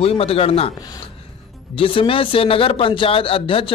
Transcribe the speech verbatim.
हुई मतगणना, जिसमें से नगर पंचायत अध्यक्ष